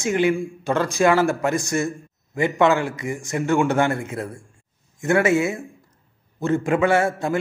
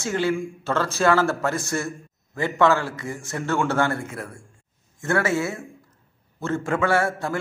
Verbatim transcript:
கட்சிகளின் தொடர்ச்சியான அந்த பரிசு வேட்பாளர்களுக்கு சென்று கொண்டுதான் இருக்கிறது. இதனிடையே ஒரு பிரபல தமிழ்